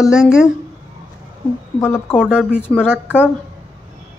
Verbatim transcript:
लेंगे। बल्ब का ऑर्डर बीच में रखकर